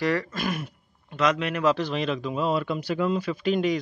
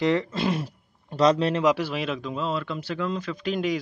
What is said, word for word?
फिर बाद में इन्हें वापस वहीं रख दूँगा और कम से कम फिफ्टीन डेज़